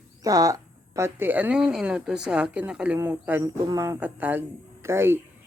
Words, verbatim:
Ka, pati ano yung inuto sa akin, nakalimutan ko mga katagkay.